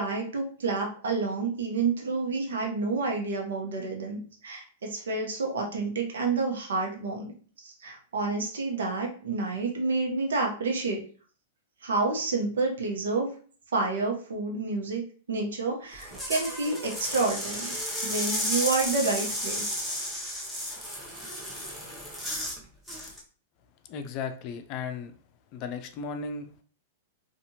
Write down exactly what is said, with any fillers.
try to clap along even though we had no idea about the rhythm. It felt so authentic and the heartwarming. Honesty that night made me the appreciate how simple pleasure, fire, food, music, nature can feel extraordinary when you are in the right place. Exactly. And the next morning,